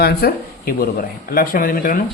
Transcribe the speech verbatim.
Answer हे बरोबर आहे. लक्षामध्ये मित्रांनो.